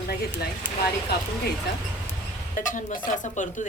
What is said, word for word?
घेतलाय बारीक कापून घ्यायचा, छान मस्त असा परतू